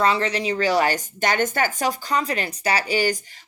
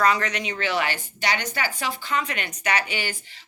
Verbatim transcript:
stronger than you realize. That is that self-confidence. That is